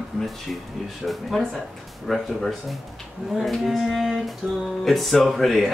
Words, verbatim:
Mitchie, you showed me. What is it? Recto versa. Recto. It's so pretty.